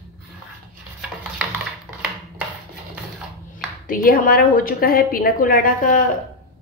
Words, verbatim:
तो ये हमारा हो चुका है पिना कोलाडा का